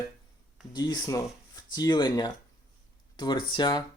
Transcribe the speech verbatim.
дійсно втілення Творця